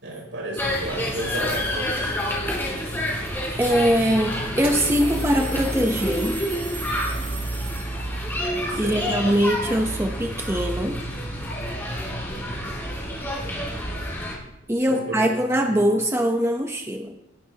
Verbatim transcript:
É, eu sirvo para proteger e geralmente eu sou pequeno e eu caibo na bolsa ou na mochila.